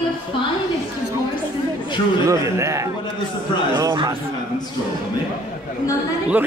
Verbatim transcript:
The finest of horses. Look at that. Oh my. Look.